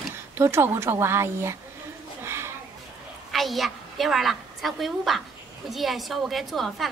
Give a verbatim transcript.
多照顾照顾阿姨。阿姨，别玩了，咱回屋吧。估计小五该做饭了。